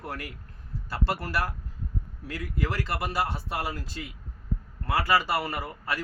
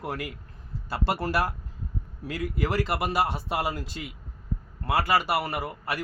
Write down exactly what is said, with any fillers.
కొని తప్పకుండా మీరు ఎవరి కబంధ హస్తాల నుంచి మాట్లాడుతూ ఉన్నారో అది